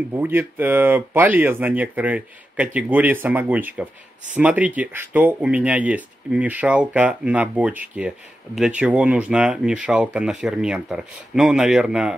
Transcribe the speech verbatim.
будет э, полезно некоторой категории самогонщиков. Смотрите, что у меня есть. Мешалка на бочке. Для чего нужна мешалка на ферментор? Ну, наверное,